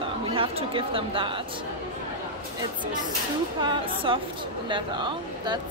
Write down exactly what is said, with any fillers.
We have to give them that. It's super soft leather. That's